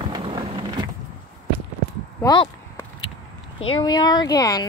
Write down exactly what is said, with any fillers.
Well, here we are again.